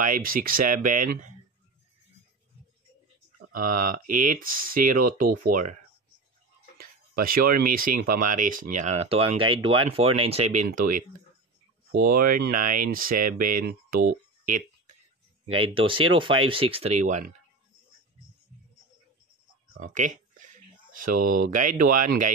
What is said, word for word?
five six seven eight zero two four. Pa-sure missing pamaris niya. Ito ang guide one four nine seven two eight. four nine seven two eight. Guide to zero five six three one. Okay. So guide one, guide